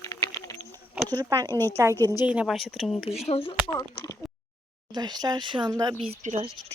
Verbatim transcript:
Oturup ben inekler gelince yine başlatırım videoyu. Arkadaşlar şu anda biz biraz gittik.